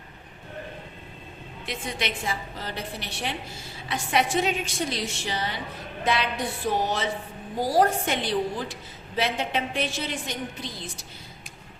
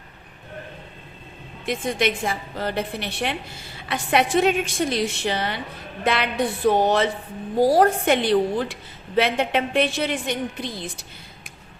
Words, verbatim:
This is the example uh, definition. A saturated solution that dissolves more solute when the temperature is increased.